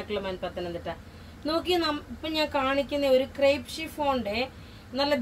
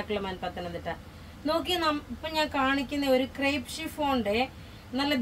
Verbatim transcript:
Pത്തനംതിട്ട. നോക്കി ഇപ്പൊ ഞാൻ കാണിക്കുന്ന ഒരു ക്രേപ്പ് ഷിഫോണിന്റെ നല്ല